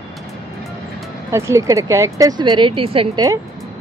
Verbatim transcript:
అసలు ఇక్కడ cactus varieties అంటే